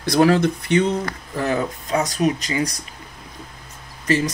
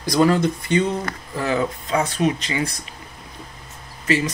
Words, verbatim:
is one of the few uh, fast food chains famous